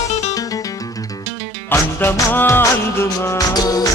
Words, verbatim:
అందమా అందుమా